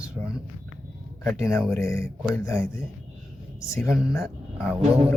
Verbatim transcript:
கட்டின ஒரு கோயில் தான் இது. சிவன்னா அவ்வளோ ஒரு